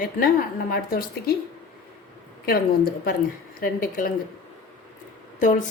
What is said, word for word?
ஏன்னா நம்ம அடுத்த வருஷத்துக்கு கிழங்கு வந்துடும். பாருங்கள், ரெண்டு கிழங்கு தோல்